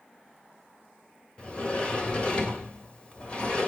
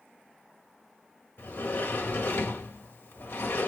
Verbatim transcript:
(no speech)